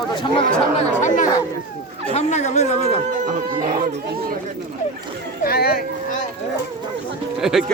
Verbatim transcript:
সামনে সামনে সামনে সামনে গেল গেল